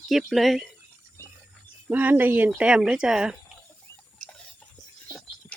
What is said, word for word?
จิบเลยบ้านได้เห็นแต้มด้วยจ้ะ